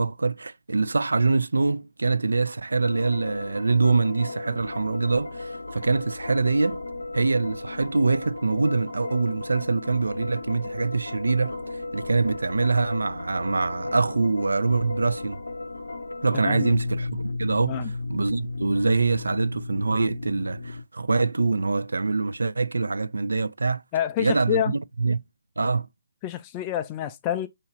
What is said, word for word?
بفكر اللي صح جون سنو كانت اللي هي الساحره اللي هي ال- الريد وومن دي، الساحره الحمراء كده. فكانت الساحره ديت هي اللي صحته، وهي كانت موجوده من اول المسلسل، وكان بيوري لك كميه الحاجات الشريره اللي كانت بتعملها مع مع اخو روبرت براسيون. لو كان عايز فعلا يمسك الحكم كده اهو. فعلا. بالظبط، وازاي هي ساعدته في ان هو يقتل اخواته، وان هو تعمل له مشاكل وحاجات من دي وبتاع. آه، في جت عند شخصيه الدور. اه. في شخصيه اسمها ستال.